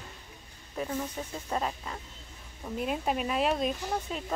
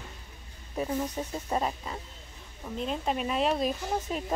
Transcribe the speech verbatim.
pero no sé si estará acá. Pues miren, también hay audífonos y todo.